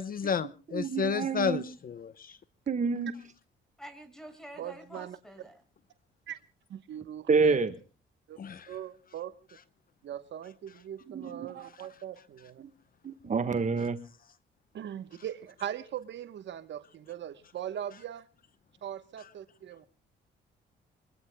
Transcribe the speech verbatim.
عزیزم استرس نداشته باش. اگه جوکر داری پاس بده. یاسمن که دیگه کنار ما دست میزنه. آره دیگه حریف رو به این روز انداختیم داداش. بالابی هم چهارصد تا تیرمون.